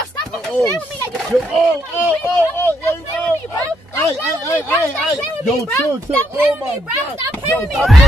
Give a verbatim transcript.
Stop fucking oh, playing with me like you. Yo, oh, oh, oh, oh, yo, you oh, hey, hey, hey, hey, hey, yo, chill, chill. Oh my God. Stop playing with me, bro.